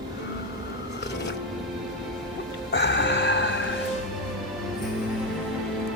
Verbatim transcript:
(no speech)